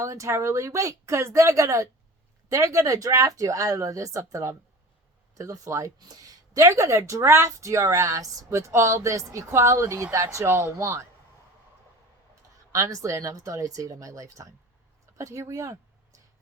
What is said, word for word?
voluntarily wait, because they're gonna they're gonna draft you. I don't know, there's something on to the fly. They're gonna draft your ass with all this equality that y'all want. Honestly, I never thought I'd see it in my lifetime. But here we are.